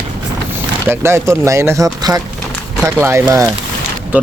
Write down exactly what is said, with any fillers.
อยากได้ต้นไหนนะครับทักทักไลน์มาต้น